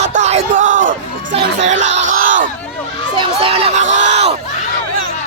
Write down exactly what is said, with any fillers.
Patayin mo! Sayang-saya lang ako! Sayang-saya lang ako!